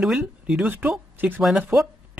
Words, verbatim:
will reduce to six minus four,